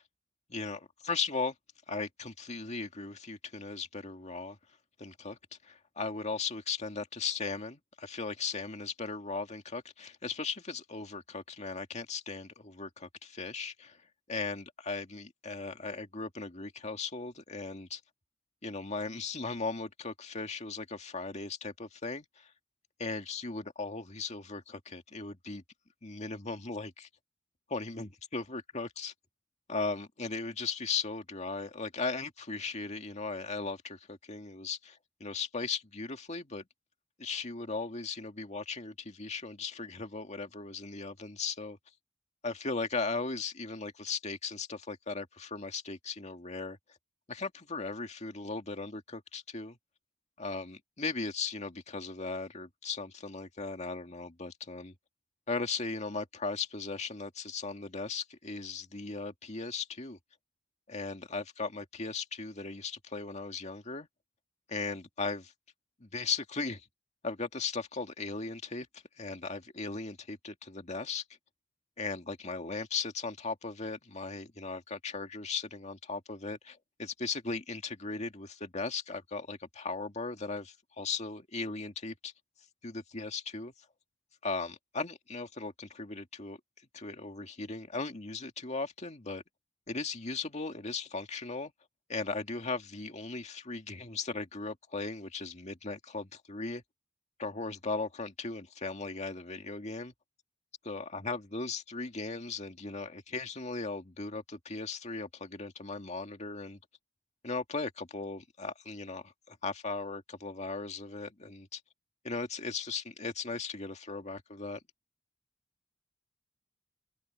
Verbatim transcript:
You know, first of all, I completely agree with you. Tuna is better raw than cooked. I would also extend that to salmon. I feel like salmon is better raw than cooked, especially if it's overcooked, man. I can't stand overcooked fish. And I, me- uh, I I grew up in a Greek household, and you know, my my mom would cook fish. It was like a Fridays type of thing, and she would always overcook it. It would be minimum like twenty minutes overcooked. Um, and it would just be so dry. Like I, I appreciate it, you know, I, I loved her cooking. It was, you know, spiced beautifully, but she would always, you know, be watching her T V show and just forget about whatever was in the oven. So I feel like I, I always, even like with steaks and stuff like that, I prefer my steaks, you know, rare. I kind of prefer every food a little bit undercooked too. Um, maybe it's, you know, because of that or something like that. I don't know. But um I gotta say, you know, my prized possession that sits on the desk is the uh, P S two. And I've got my P S two that I used to play when I was younger. And I've basically I've got this stuff called alien tape, and I've alien taped it to the desk. And like my lamp sits on top of it. My, you know, I've got chargers sitting on top of it. It's basically integrated with the desk. I've got like a power bar that I've also alien taped to the P S two. Um, I don't know if it'll contribute it to to it overheating. I don't use it too often, but it is usable, it is functional, and I do have the only three games that I grew up playing, which is Midnight Club three, Star Wars Battlefront two, and Family Guy the video game. So I have those three games and, you know, occasionally I'll boot up the P S three, I'll plug it into my monitor and, you know, I'll play a couple, uh, you know, a half hour, a couple of hours of it, and, you know, it's it's just it's nice to get a throwback of that.